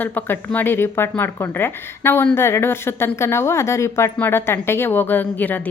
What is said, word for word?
ಸ್ವಲ್ಪ ಕಟ್ ಮಾಡಿ ರೀಪಾರ್ಟ್ ಮಾಡಿಕೊಂಡ್ರೆ ನಾವು ಒಂದು ಎರಡು ವರ್ಷದ ತನಕ ನಾವು ಅದು ರೀಪಾರ್ಟ್ ಮಾಡೋ ತಂಟೆಗೆ ಹೋಗೋಂಗಿರೋದಿಲ್ಲ.